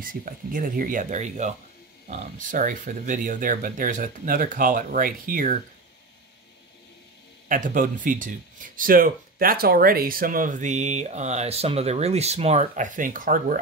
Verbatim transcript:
See if I can get it here. Yeah, there you go. Um, sorry for the video there, but there's a, another collet right here at the Bowden feed tube. So that's already some of the uh, some of the really smart, I think, hardware